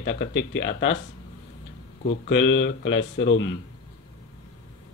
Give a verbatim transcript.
Kita ketik di atas Google Classroom.